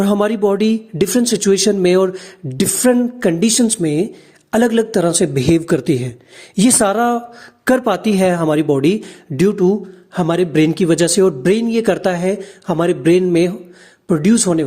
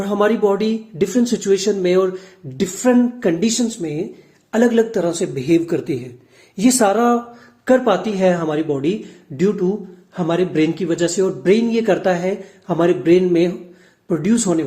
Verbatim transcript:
हमारी body different situation में और डिफरेंट कंडीशंस में अलग अलग तरह से बिहेव करती है। ये सारा कर पाती है हमारी बॉडी ड्यू टू हमारे ब्रेन की वजह से, और ब्रेन ये करता है हमारे ब्रेन में प्रोड्यूस होने